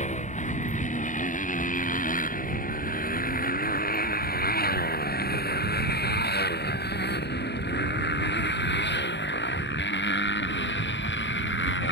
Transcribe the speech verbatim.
(no speech)